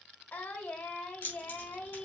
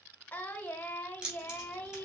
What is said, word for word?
Oh yeah, yeah,